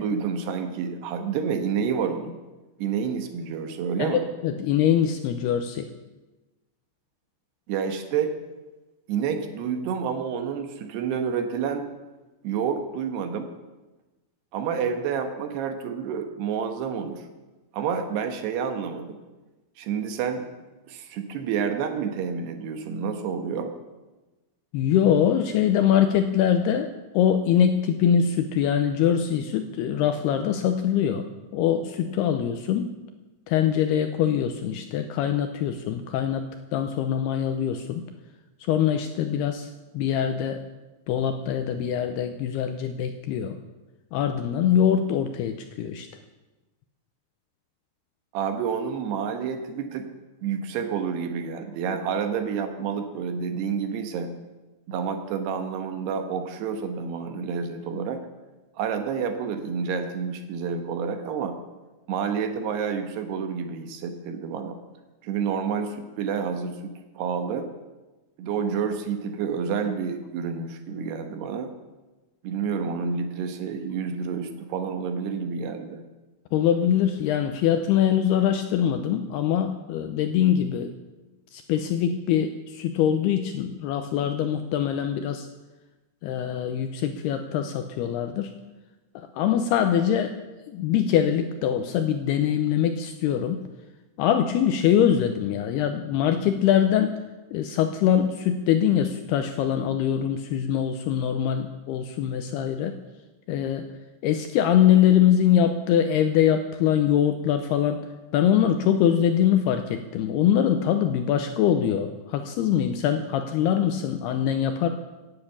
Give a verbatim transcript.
duydum sanki. Ha, değil mi? İneği var onun. İneğin ismi Jersey, öyle evet, mi? Evet, ineğin ismi Jersey. Ya işte inek duydum ama onun sütünden üretilen yoğurt duymadım. Ama evde yapmak her türlü muazzam olur. Ama ben şeyi anlamadım. Şimdi sen sütü bir yerden mi temin ediyorsun? Nasıl oluyor? Yo, şeyde marketlerde o inek tipinin sütü, yani Jersey süt raflarda satılıyor. O sütü alıyorsun, tencereye koyuyorsun, işte kaynatıyorsun. Kaynattıktan sonra mayalıyorsun. Sonra işte biraz bir yerde, dolapta ya da bir yerde güzelce bekliyor. Ardından yoğurt ortaya çıkıyor işte. Abi onun maliyeti bir tık yüksek olur gibi geldi. Yani arada bir yapmalık, böyle dediğin gibiyse, damak tadı anlamında okşuyorsa damağını lezzet olarak arada yapılır inceltilmiş bir zevk olarak, ama maliyeti bayağı yüksek olur gibi hissettirdi bana. Çünkü normal süt bile, hazır süt pahalı. Bir de o Jersey tipi özel bir ürünmüş gibi geldi bana. Bilmiyorum, onun litresi yüz lira üstü falan olabilir gibi geldi. Olabilir. Yani fiyatını henüz araştırmadım ama dediğin gibi spesifik bir süt olduğu için raflarda muhtemelen biraz e, yüksek fiyatta satıyorlardır. Ama sadece bir kerelik de olsa bir deneyimlemek istiyorum. Abi çünkü şeyi özledim ya. Ya marketlerden e, satılan süt dedin ya, sütaş falan alıyorum, süzme olsun, normal olsun vesaire. E, eski annelerimizin yaptığı, evde yapılan yoğurtlar falan, ben onları çok özlediğimi fark ettim. Onların tadı bir başka oluyor. Haksız mıyım? Sen hatırlar mısın? Annen yapar.